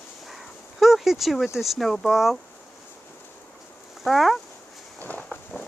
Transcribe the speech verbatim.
Who hit you with the snowball? Huh?